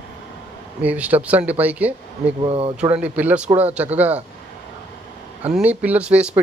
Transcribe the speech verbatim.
మీ steps అండి పైకి. మీకు చూడండి పిల్లర్స్ కూడా చక్కగా అన్ని పిల్లర్స్ వేసి